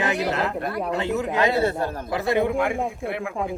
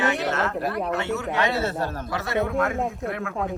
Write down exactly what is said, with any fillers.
ಆಗಿಲ್ಲ. ಇವರು ಆಗಿದೆ ಸರ್ ನಮ್ಮ ಬರ್ತಾರೆ, ಇವರು ಮಾಡಿ